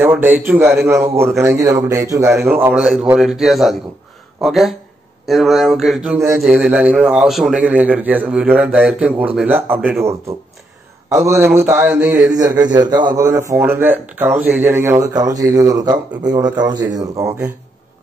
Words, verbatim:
അപ്പോൾ ഡേറ്റും കാര്യങ്ങളും നമുക്ക് കൊടുക്കണമെങ്കിൽ നമുക്ക് ഡേറ്റും കാര്യങ്ങളും അവിടെ ഇതുപോലെ എഡിറ്റ് ചെയ്യാൻ സാധിക്കും. ഓക്കെ, ഞാനിവിടെ നമുക്ക് എഡിറ്റും ഞാൻ ചെയ്യുന്നില്ല. നിങ്ങൾ ആവശ്യമുണ്ടെങ്കിൽ നിങ്ങൾക്ക് എഡിറ്റ് ചെയ്യാൻ, വീഡിയോയുടെ ദൈർഘ്യം കൂടുന്നില്ല, അപ്ഡേറ്റ് കൊടുത്തു. അതുപോലെ നമുക്ക് താഴെ എന്തെങ്കിലും എഴുതി ചേർക്കാൻ ചേർക്കാം. അതുപോലെ തന്നെ ഫോണിന്റെ കളർ ചേഞ്ച് ചെയ്യണമെങ്കിൽ നമുക്ക് കളർ ചേഞ്ച് ചെയ്ത് കൊടുക്കാം. ഇപ്പൊ ഇവിടെ കളർ ചേഞ്ച് ചെയ്ത് കൊടുക്കാം. ഓക്കെ.